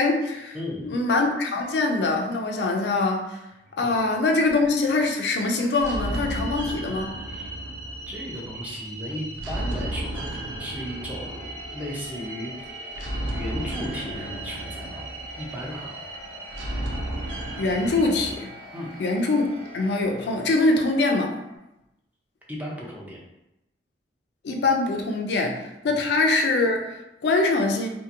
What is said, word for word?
嗯，蛮常见的。那我想一下啊，那这个东西它是什么形状的呢？它是长方体的吗？这个东西呢，一般来说，它可能是一种类似于圆柱体那样的存在，一般啊。圆柱体，嗯，圆柱，然后有碰，这个东西通电吗？一般不通电。一般不通电，那它是观赏性